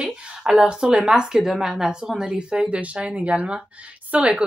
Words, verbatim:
Alors, sur le masque de Mère Nature, on a les feuilles de chêne également sur le côté.